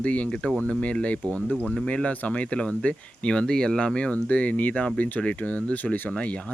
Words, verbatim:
வந்து என்கிட்ட ஒன்றுமே இல்லை, இப்போ வந்து ஒன்றுமே இல்லாத சமயத்தில் வந்து நீ வந்து எல்லாமே வந்து நீ தான் அப்படின்னு சொல்லிட்டு வந்து சொல்லி சொன்னால் யார்